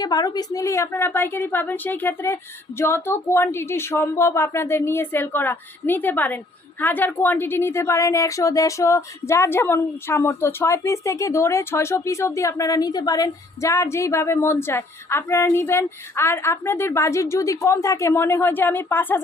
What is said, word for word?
বারো পিস নিলেই আপনারা পাইকারি পাবেন। সেই ক্ষেত্রে যত কোয়ান্টিটি সম্ভব আপনাদের নিয়ে সেল করা নিতে পারেন, হাজার কোয়ান্টিটি নিতে পারেন, একশো দেড়শো যার যেমন সামর্থ্য, ছয় পিস থেকে ধরে ছয়শো পিস অবধি আপনারা নিতে পারেন, যার যেইভাবে মন চায় আপনারা নেবেন। আর আপনাদের বাজেট যদি কম থাকে, মনে হয় যে আমি পাঁচ হাজার